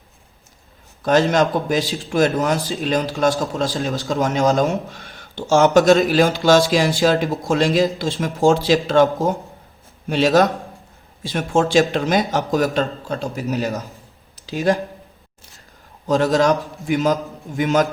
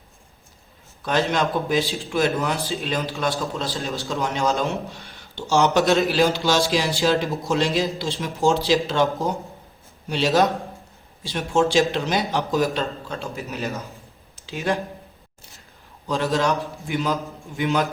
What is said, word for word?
Guys मैं आपको basic to advance eleventh class का पूरा सिलेबस करवाने वाला हूँ। तो आप अगर इलेवेंथ क्लास की एनसीईआरटी बुक खोलेंगे तो इसमें फोर्थ चैप्टर आपको मिलेगा। इसमें फोर्थ चैप्टर में आपको वेक्टर का टॉपिक मिलेगा, ठीक है। और अगर आप विमा विमा